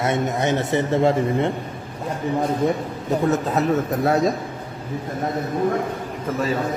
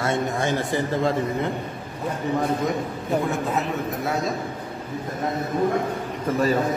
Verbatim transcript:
عين عين السنة بعد منه لحد ما رجع دخل التحلل الثلاجة دي الثلاجة الأولى الله